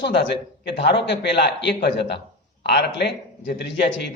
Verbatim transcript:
શું થશે કે ધારો કે પેલા એક જ હતા, આર એટલે જે ત્રિજ્યા છે